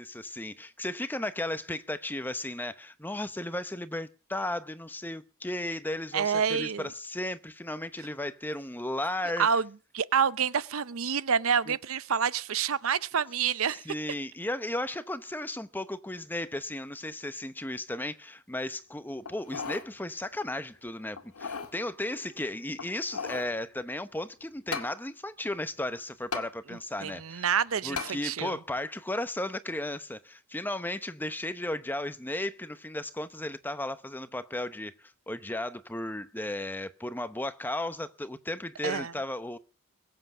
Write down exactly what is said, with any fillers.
isso, assim, que você fica naquela expectativa, assim, né? Nossa, ele vai ser libertado e não sei o quê, e daí eles vão ser felizes para É, sempre, finalmente ele vai ter um lar. algu- alguém da família, né? Alguém para ele falar de, chamar de família. Sim, e eu, eu acho que aconteceu isso um pouco com o Snape, assim, eu não sei se você sentiu isso também, mas co- o, pô, o Snape foi sacanagem tudo, né? Tem, tem esse quê? E, e isso é, também é um ponto que não tem nada de infantil na história, se você for parar pra Não pensar, tem né? nada de Porque, pô, infantil. parte o coração da criança. Finalmente deixei de odiar o Snape, no fim das contas ele tava lá fazendo o papel de odiado por, é, por uma boa causa, t- o tempo inteiro ele É. tava. O